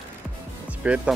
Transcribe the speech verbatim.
Теперь там